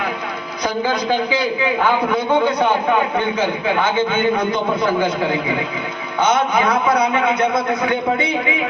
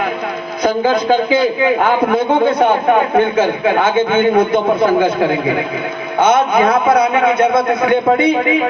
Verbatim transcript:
संघर्ष करके आप लोगों के साथ मिलकर आगे बढ़ने मुद्दों पर संघर्ष करेंगे। आज यहाँ पर आने की जरूरत इसलिए पड़ी